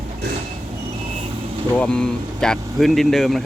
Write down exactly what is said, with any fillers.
รวมจากพื้นดินเดิมนะครับ